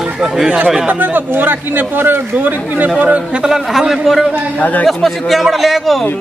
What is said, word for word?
तपाईको बोरा किन्ने पर्यो डोरी किन्ने पर्यो खेतला हाल्ने पर्यो त्यसपछि त्यहाँबाट ल्याएको